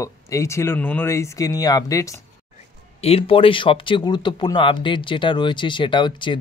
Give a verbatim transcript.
এই ছিল নুনো রেইসকে নিয়ে আপডেটস। এরপরে সবচেয়ে গুরুত্বপূর্ণ আপডেট যেটা রয়েছে সেটা হচ্ছে